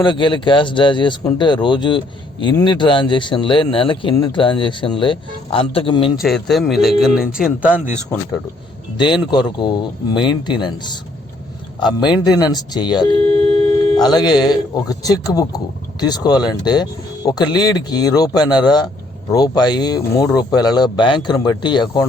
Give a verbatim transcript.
లోకి వెళ్ళి cash draw చేసుకుంటే రోజు ఇన్ని ట్రాన్సాక్షన్లే, నెలకి ఇన్ని ట్రాన్సాక్షన్లే, అంతకు మించి అయితే మీ దగ్గర నుంచి ఇంత అని తీసుకుంటాడు. దేని కొరకు? మెయింటెనెన్స్. ఆ మెయింటెనెన్స్ చేయాలి. అలాగే ఒక చెక్ బుక్ తీసుకోవాలంటే ఒక లీడ్కి రూపాయిన్నర, రూపాయి, మూడు రూపాయల బ్యాంకుని బట్టి అకౌంట్